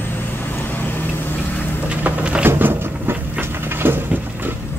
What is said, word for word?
(no speech)